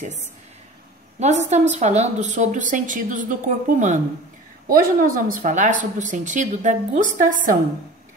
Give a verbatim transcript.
Nós estamos falando sobre os sentidos do corpo humano. Hoje nós vamos falar sobre o sentido da gustação.